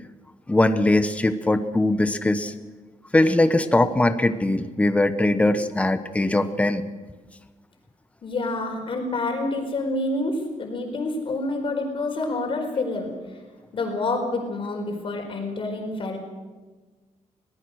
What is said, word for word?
One lace chip for two biscuits felt like a stock market deal. We were traders at age of ten. Yeah, and parent teacher meetings, meetings, oh my god, it was a horror film. The walk with mom before entering felt